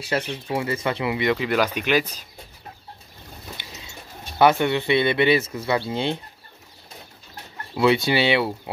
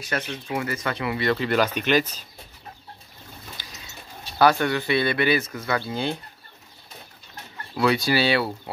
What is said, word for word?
Și astăzi vom vedeți să facem un videoclip de la sticleți. Astăzi o să eliberez câțiva din ei. Voi ține eu